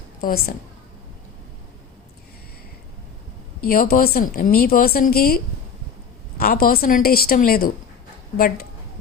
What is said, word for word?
Person. Your person, మీ పర్సన్కి ఆ person అంటే ఇష్టం లేదు, బట్